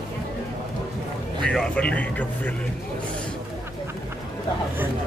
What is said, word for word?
We are the League of Villains.